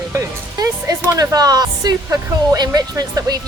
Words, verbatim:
This is one of our super cool enrichments that we've